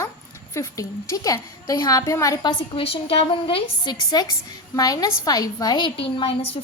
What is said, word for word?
Fifteen, ठीक है। तो यहाँ पे हमारे पास इक्वेशन क्या बन गई, six x minus five Y eighteen minus